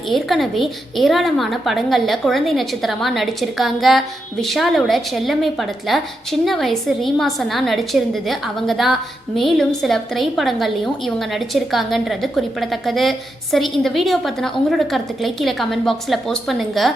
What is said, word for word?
ஏற்கனவே ஏராளமான படங்கள்ல குழந்தை நட்சத்திரமா நடிச்சிருக்காங்க. விஷாலோட செல்லம்மை படத்துல சின்ன வயசு ரீமாசனா நடிச்சிருந்தது அவங்க தான். மேலும் சில திரைப்படங்கள்லையும் இவங்க நடிச்சிருக்காங்கன்றது குறிப்பிடத்தக்கது. சரி, இந்த வீடியோ பத்தின உங்களோட கருத்துக்களை கீழே கமெண்ட் பாக்ஸ்ல போஸ்ட் பண்ணுங்க.